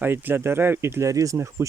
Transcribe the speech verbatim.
а й для дерев, і для різних кущів.